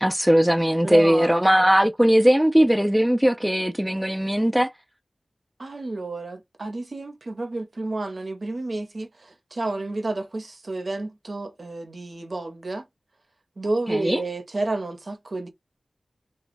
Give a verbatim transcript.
Assolutamente, è Però vero. Ma alcuni esempi, per esempio, che ti vengono in mente? Allora, ad esempio proprio il primo anno, nei primi mesi, ci avevano invitato a questo evento, ehm, di Vogue, Okay. dove c'erano un sacco di